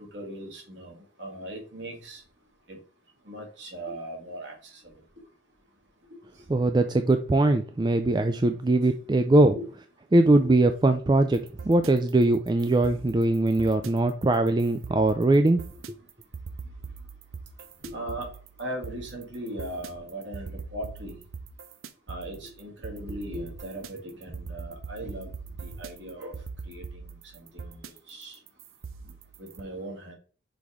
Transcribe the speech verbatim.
tutorials now. Uh, it makes it much uh, more accessible. Oh, that's a good point. Maybe I should give it a go. It would be a fun project. What else do you enjoy doing when you are not traveling or reading? Uh, I have recently uh, gotten into pottery. Uh, it's incredibly uh, therapeutic, and uh, I love the idea of creating something which with my own hand.